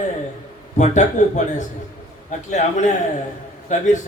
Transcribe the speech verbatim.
ભટકવું પડે છે. એટલે હમણે કબીર